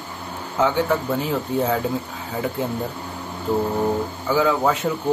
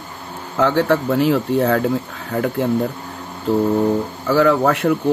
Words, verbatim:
आगे तक बनी होती है हेड में, हेड के अंदर। तो अगर आप वाशर को